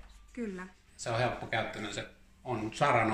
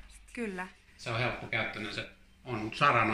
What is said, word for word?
Kyllä. Se on helppokäyttöinen, se on saran